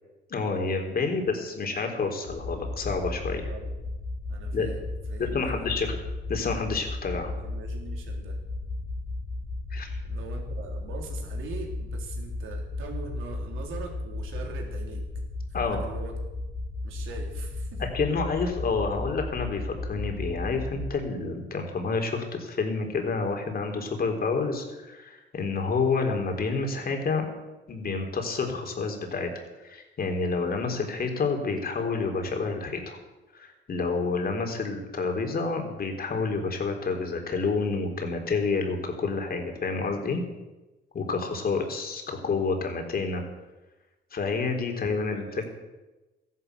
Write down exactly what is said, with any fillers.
آه، هي في بالي بس مش عارف أوصّلها لك، صعبة شوية. آه، أنا ل فاهم، لسه فاهم ما حدّش اخ لسه ما حدّش اخترعها. الimagination ده، إن هو أنت باصص عليه بس أنت توّه ن نظرك وشرِّد عينيك، خلّاك اللي آه. هو مش شايف. أكنّه عارف آه، هاقول لك أنا بيفكّرني بإيه، عارف أنت ال كان في مرّة شُفت في فيلم كده واحد عنده super powers إن هو لمّا بيلمس حاجة بيمتص الخصائص بتاعتها، يعني لو لمس الحيطة بيتحوّل يبقى شبه الحيطة، لو لمس الترابيزة بيتحوّل يبقى شبه الترابيزة كلون وكmaterial وككل حاجة، فاهم قصدي؟ وكخصائص، كقوة، كمتانة، فهي دي تقريبًا الفكرة.